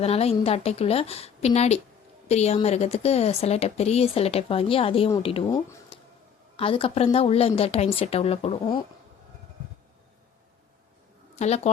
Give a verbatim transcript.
அதனால் இந்த அட்டைக்குள்ளே பின்னாடி பிரியாமல் இருக்கிறதுக்கு செலட்டை பெரிய செலட்டை வாங்கி அதையும் ஓட்டிடுவோம். அதுக்கப்புறம் தான் உள்ளே இந்த ட்ரெயின் செட்டை உள்ளே போடுவோம். நல்லா